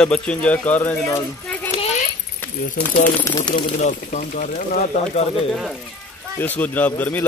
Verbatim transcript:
बच्चे इंजॉय कर रहे हैं जनाब। ये संसार कबूतरों को जनाब काम कर रहे हैं, इसको जनाब गर्मी